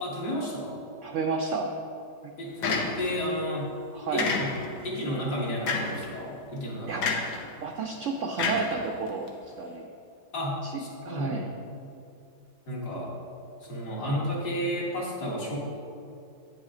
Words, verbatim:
あ、食べました？食べました。え、それって、あの、はい。駅、駅の中みたいなところですか？駅のいや、中。私ちょっと離れたところでしたね。あ、ち、そうなんだ。はい。なんか、その、あんかけパスタがしょ、